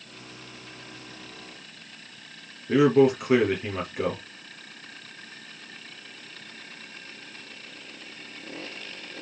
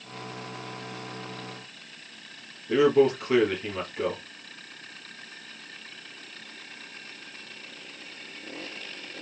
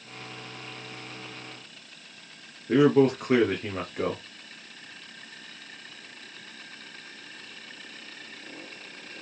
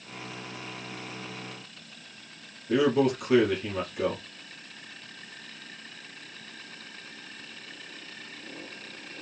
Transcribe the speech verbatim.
They were both clear that he must go.